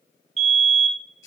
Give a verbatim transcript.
(no speech)